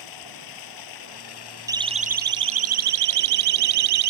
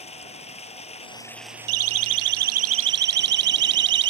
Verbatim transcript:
(no speech)